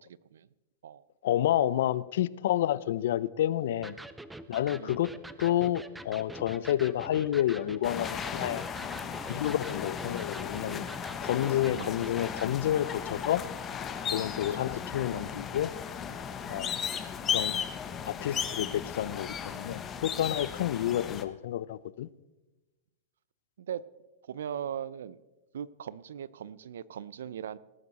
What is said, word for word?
어떻게 보면. 어. 어마어마한 필터가 존재하기 때문에 나는 그것도 어, 전 세계가 한류의 열광하는 하나의 이유가 된다고 생각해요. 왜냐면 검증에 검증에 검증을 거쳐서 그런 되게 한 느낌을 만들고 어, 그런 아티스트를 배출하는 거기 때문에 그것도 하나의 큰 이유가 된다고 생각을 하거든. 근데 보면은 그 검증의 검증의 검증이란